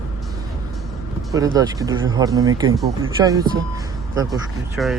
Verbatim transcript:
Передачки дуже гарно м'якенько включаються. Також включає